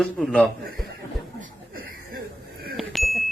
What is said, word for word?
Rasulullah.